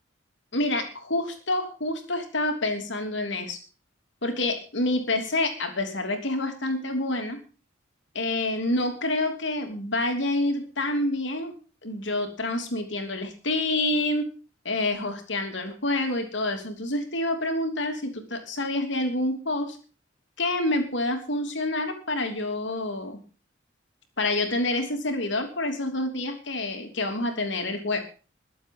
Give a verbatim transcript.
Mira, justo, justo estaba pensando en eso, porque mi P C, a pesar de que es bastante buena, eh, no creo que vaya a ir tan bien yo transmitiendo el stream, eh, hosteando el juego y todo eso. Entonces te iba a preguntar si tú ta- sabías de algún host que me pueda funcionar para yo, para yo tener ese servidor por esos dos días que, que vamos a tener el juego.